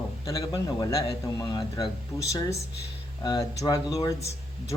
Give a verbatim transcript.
Talaga bang nawala itong mga drug pushers, uh, drug lords,